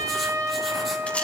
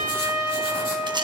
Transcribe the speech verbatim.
(no speech)